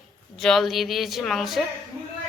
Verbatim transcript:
জল দিয়ে দিয়েছি মাংসে।